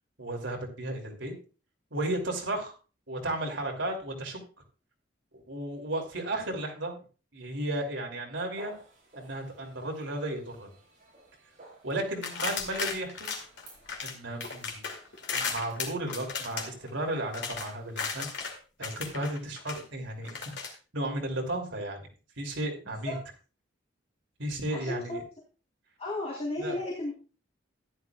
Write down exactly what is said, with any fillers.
وذهبت بها إلى البيت، وهي تصرخ وتعمل حركات وتشك، وفي آخر لحظة هي يعني نابية أنها أن الرجل هذا يضرها. ولكن ما, ما الذي يحدث؟ أن مع مرور الوقت، مع الاستمرار العلاقة مع هذا الإنسان، الطفلة هذه تشعر يعني نوع من اللطافة، يعني في شيء عميق، في شيء يعني اه عشان هي لا لقت